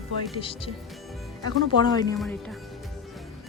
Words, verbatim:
White এসছে, এখনো পড়া হয়নি আমার এটা।